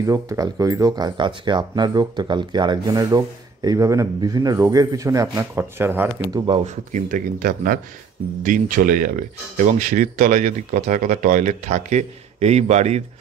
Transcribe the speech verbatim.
রোগ তো কালকে ওই রোগ, আজকে আপনার রোগ তো কালকে আরেকজনের রোগ, এইভাবে না বিভিন্ন রোগের পিছনে আপনার খরচার হার কিন্তু বা ওষুধ কিনতে কিনতে আপনার দিন চলে যাবে। এবং সিঁড়ির তলায় যদি কথার কথা টয়লেট থাকে, এই বাড়ির